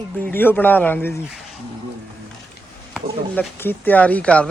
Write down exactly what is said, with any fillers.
Video ਬਣਾ ਲਾਂਦੇ ਸੀ। ਲੱਖੀ ਤਿਆਰੀ ਕਰ